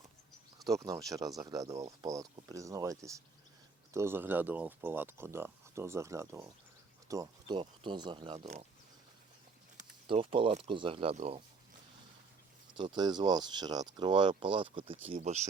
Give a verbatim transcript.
Хто к нам вчора заглядував в палатку? Признавайтесь. Хто заглядував в палатку? Да. Хто заглядував? Хто? Хто? Хто заглядував? Хто в палатку заглядував? Кто-то из вас вчера. Открываю палатку, такие большие